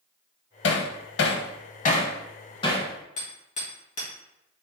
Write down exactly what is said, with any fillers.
(no speech)